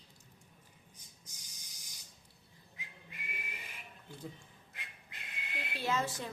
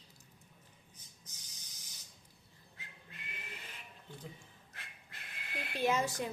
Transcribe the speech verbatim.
PP આવશે.